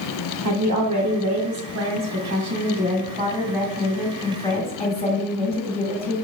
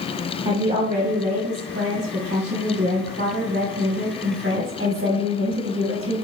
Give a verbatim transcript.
Have you already made his plans for catching the dead Father Red Hendrick and Fritz and sending him to the Guillotine?